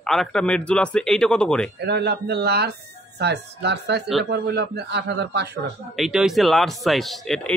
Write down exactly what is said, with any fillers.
আর একটা মেটজুল আছে, এইটা কত করে? এটা হলো আপনার লার্জ সাইজ, লার্জ সাইজ এটা পড়বে হলো আপনার আট হাজার পাঁচশো টাকা। এইটা হইছে লার্জ সাইজ।